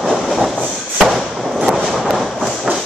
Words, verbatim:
(no speech)